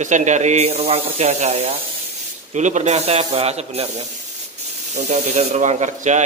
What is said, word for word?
Desain dari ruang kerja saya dulu pernah saya bahas sebenarnya untuk desain ruang kerja